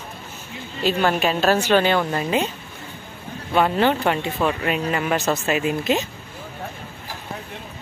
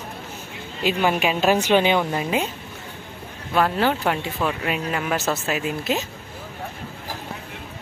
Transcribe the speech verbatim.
ఇది మనకి ఎంట్రన్స్లోనే ఉందండి. వన్ ట్వంటీ ఫోర్ రెండు నెంబర్స్ వస్తాయి దీనికి.